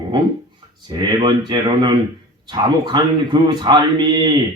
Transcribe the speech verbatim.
세 번째로는 참혹한 그 삶이